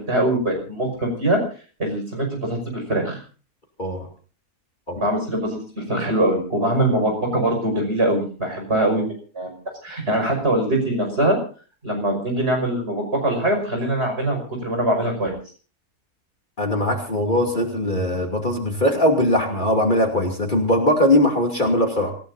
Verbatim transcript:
بتاعي أوي وبقيت مُتقِن فيها، الصينية البطاطس بالفراخ. آه، آه. باعمل صينية بطاطس بالفراخ حلوة أوي، وباعمل مبكبكة برضه جميلة أوي، باحبها أوي من من نفسي، يعني حتى والدتي نفسها لمّا بنيجي نعمل مبكبكة والّا حاجة بتخلّيني أنا أعملها من كتر ما أنا باعملها كويس. انا معاك في موضوع صينيه البطاطس بالفراخ او باللحمه، اه بعملها كويس، لكن البكبكه دي ما حاولتش اعملها بصراحه.